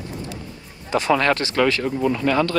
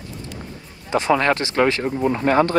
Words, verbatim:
Da vorne hat es, glaube ich, irgendwo noch eine andere